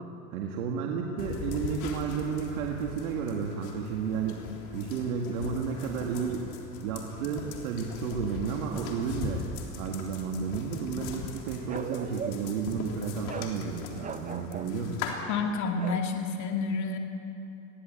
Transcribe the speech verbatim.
Hani şovmenlikte elindeki malzemenin kalitesine göre de kanka şimdi yani bir şeyin reklamını ne kadar iyi yaptığı tabii ki çok önemli ama o ürün de aynı zamanda önemli. Bunların senkronize bir şekilde uygun bir frekanstan önemli. Kankam ben şimdi senin ürünü